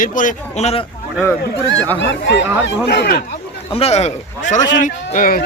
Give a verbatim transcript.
এরপরে ওনারা দুপুরে যে আহার সেই আহার গ্রহণ করবেন। আমরা সরাসরি